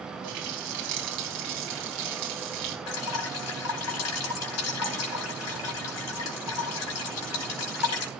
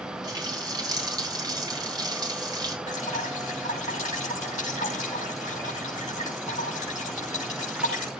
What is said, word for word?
(no speech)